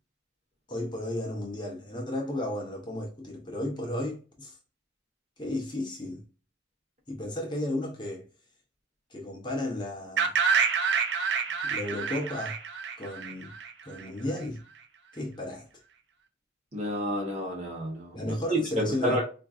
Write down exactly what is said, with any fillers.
hoy por hoy gana un mundial. En otra época, bueno, lo podemos discutir, pero hoy por hoy, uf, qué difícil. Y pensar que hay algunos que, que comparan la, la Eurocopa con, con el mundial. Qué disparate. No, no, no, no. La mejor sí, selección.